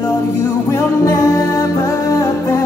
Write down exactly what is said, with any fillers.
You will never